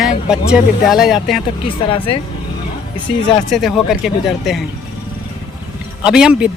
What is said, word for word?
बच्चे विद्यालय जाते हैं तो किस तरह से इसी रास्ते से होकर के गुजरते हैं। अभी हम